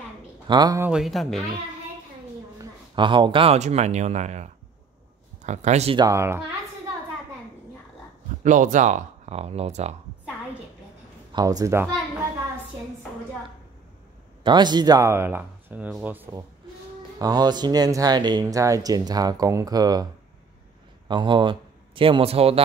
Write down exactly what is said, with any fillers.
蛋饼。好好，回去蛋饼。还有黑糖牛奶。好好，我刚好去买牛奶了。好，赶紧洗澡了啦。我要吃肉燥蛋饼好了。肉燥，好，肉燥。少一点，不要太多。好，我知道。不然你会把我先说就。赶快洗澡了啦，真的啰嗦。然后今天蔡琳在检查功课，然后今天有没有抽到？